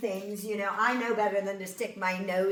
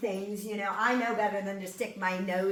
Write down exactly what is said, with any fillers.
things, you know, I know better than to stick my nose